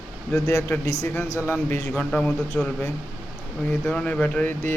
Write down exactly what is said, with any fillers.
যদি একটা DC fan চালান বিশ ঘন্টার মতো চলবে। এবং এই ধরনের ব্যাটারি দিয়ে